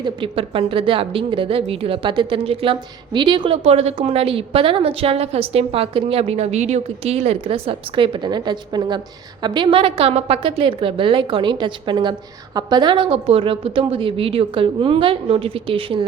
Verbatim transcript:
இதை ப்ரிப்பேர் பண்ணுறது அப்படிங்கிறத வீடியோவில் பார்த்து தெரிஞ்சுக்கலாம். வீடியோக்குள்ளே போகிறதுக்கு முன்னாடி இப்போ தான் நம்ம சேனலை ஃபஸ்ட் டைம் பார்க்குறீங்க அப்படின்னா வீடியோக்கு கீழே இருக்கிற சப்ஸ்கிரைப் பட்டனை டச் பண்ணுங்கள். அப்படியே மறக்காமல் பக்கத்தில் இருக்கிற பெல் ஐக்கானையும் டச் பண்ணுங்கள். அப்போ தான் நாங்கள் போடுற புத்தம் புதிய வீடியோக்கள் உங்கள் நோட்டிஃபிகேஷனில்